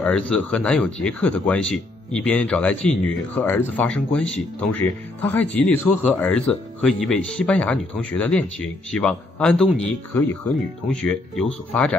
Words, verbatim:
儿子和男友杰克的关系，一边找来妓女和儿子发生关系，同时他还极力撮合儿子和一位西班牙女同学的恋情，希望安东尼可以和女同学有所发展。